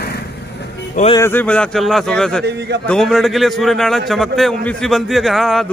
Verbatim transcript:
और ऐसे ही मजाक चल रहा सुबह से। दो मिनट के लिए सूर्य नारायण चमकते, उम्मीद सी बनती है कि हाँ